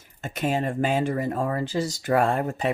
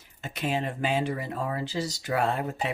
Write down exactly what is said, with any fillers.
a can of mandarin oranges, dry, with paper